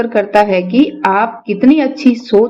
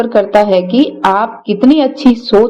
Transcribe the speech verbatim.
करता है कि आप कितनी अच्छी सोच